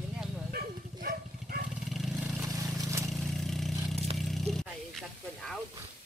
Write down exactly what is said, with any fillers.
นี่em rồi phải giặt quần áo